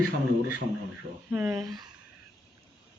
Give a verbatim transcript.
সামনে ওর সামনে অংশ। হ্যাঁ